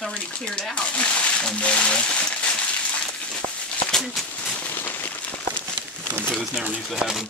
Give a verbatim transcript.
already cleared out. On there, yeah. So this never used to happen.